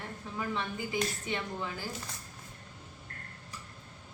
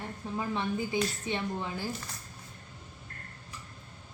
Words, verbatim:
നമ്മൾ മന്തി ടേസ്റ്റ് ചെയ്യാൻ പോവാണ്.